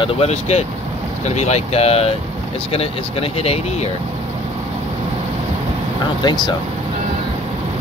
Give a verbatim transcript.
Uh, the weather's good. It's gonna be like uh, it's gonna it's gonna hit eighty, or I don't think so.